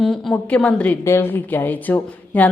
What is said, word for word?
മുഖ്യമന്ത്രി ഡൽഹിക്ക് അയച്ചു. ഞാൻ